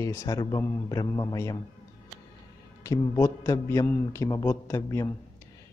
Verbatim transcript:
सर्वं ब्रह्ममयं किं बोद्धव्यं किमबोद्धव्यं